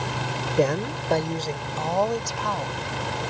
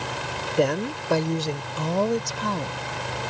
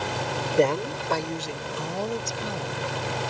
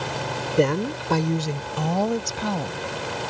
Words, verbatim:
Then, by using all its power,